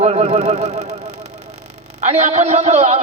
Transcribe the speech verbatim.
आणि आपण म्हणतो